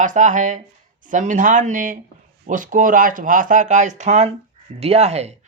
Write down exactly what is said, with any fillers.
भाषा है, संविधान ने उसको राष्ट्रभाषा का स्थान दिया है।